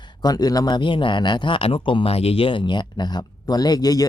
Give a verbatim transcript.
ก่อนอื่นเรามาพิจารณานะถ้าอนุกรมมาเยอะๆอย่างเงี้ยนะครับตัวเลขเยอะ